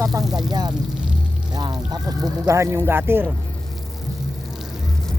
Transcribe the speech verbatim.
Tatanggal yan. Yan. Tapos bubugahan yung gutter.